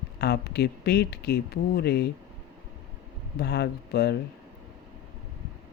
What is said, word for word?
आपके पेट के पूरे भाग पर